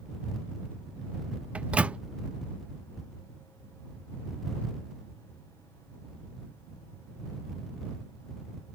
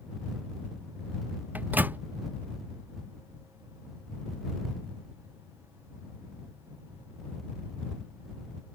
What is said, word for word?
(no speech)